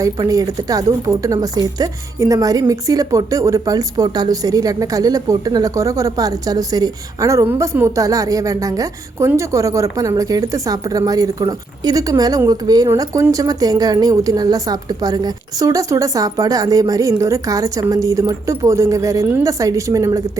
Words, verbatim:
Fry பண்ணி எடுத்துட்டு அதுவும் போட்டு நம்ம சேர்த்து இந்த மாதிரி மிக்சியில் போட்டு ஒரு பல்ஸ் போட்டாலும் சரி, இல்லாட்டினா கல்லில் போட்டு நல்லா குறை குறைப்பாக அரைச்சாலும் சரி. ஆனால் ரொம்ப ஸ்மூத்தாலாம் அரைய வேண்டாங்க, கொஞ்சம் குறை குறைப்பாக நம்மளுக்கு எடுத்து சாப்பிட்ற மாதிரி இருக்கணும். இதுக்கு மேலே உங்களுக்கு வேணும்னா கொஞ்சமாக தேங்காய் எண்ணெய் ஊற்றி நல்லா சாப்பிட்டு பாருங்கள். சுட சுட சாப்பாடு அதே மாதிரி இந்த ஒரு கார சம்மந்தி இது மட்டும் போதுங்க, வேறு எந்த சைட் டிஷ்ஷுமே நம்மளுக்கு